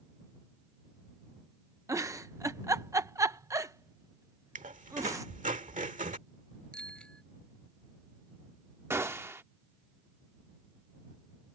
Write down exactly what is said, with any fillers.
(no speech)